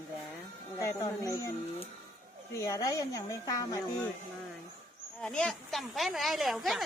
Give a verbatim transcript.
แต่ตอนนี้เสียได้ยังยังไม่ทราบมาที่เนี่ยจำแป้นอะไรแล้วแค่